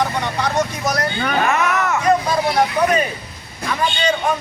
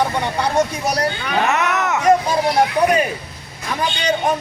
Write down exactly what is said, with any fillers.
পারবো না, পারবো কি বলে? কেউ পারবো না। তবে আমাদের